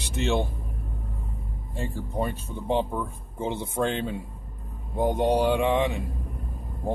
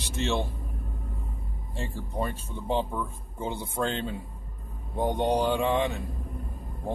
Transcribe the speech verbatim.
steel anchor points for the bumper, go to the frame and weld all that on, and